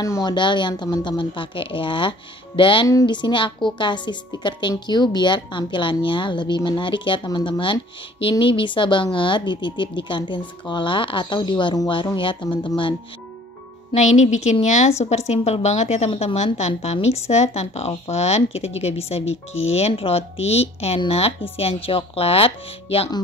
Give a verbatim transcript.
modal yang teman-teman pakai ya. Dan di sini aku kasih stiker thank you biar tampilannya lebih menarik ya teman-teman. Ini bisa banget dititip di kantin sekolah atau di warung-warung ya teman-teman. Nah, ini bikinnya super simple banget ya teman-teman, tanpa mixer, tanpa oven. Kita juga bisa bikin roti enak isian coklat yang